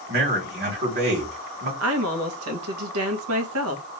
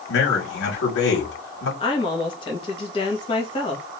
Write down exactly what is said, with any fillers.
Mary and her babe. I'm almost tempted to dance myself.